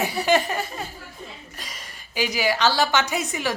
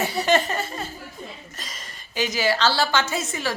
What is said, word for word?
এই যে আল্লাহ পাঠাইছিল